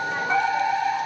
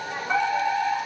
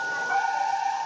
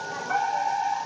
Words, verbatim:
(no speech)